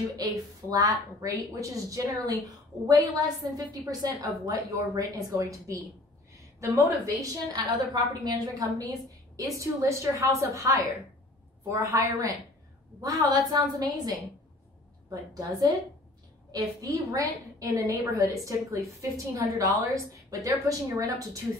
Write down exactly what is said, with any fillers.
a flat rate, which is generally way less than fifty percent of what your rent is going to be. The motivation at other property management companies is to list your house up higher for a higher rent. Wow, that sounds amazing. But does it? If the rent in a neighborhood is typically fifteen hundred dollars, but they're pushing your rent up to two